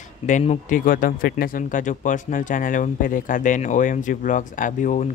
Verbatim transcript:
Then मुक्ति Gautam fitness उनका जो पर्सनल चैनल है उन पे देखा। Then O M G blogs, अभी वो